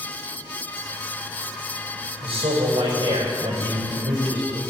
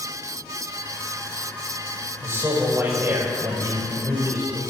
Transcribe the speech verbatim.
So right there, when he really